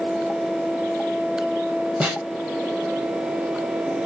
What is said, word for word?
(no speech)